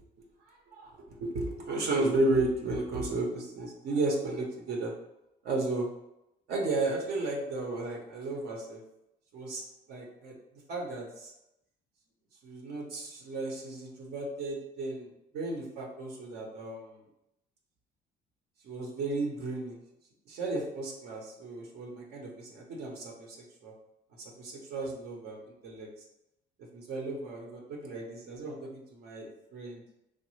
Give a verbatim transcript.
Connection is very very key when it comes to all these things. If you guys connect together, that's all. That guy, I actually like that. Like I love herself. She was like uh, the fact that she's not she's like she's introverted. Then bearing the fact also that um she was very brainy. She, she had a first class, so she was my kind of person. I told you I'm sapiosexual, and sapiosexuals love um, intellect. Definitely, so I love her. If I'm talking like this, that's why I'm talking to my friend.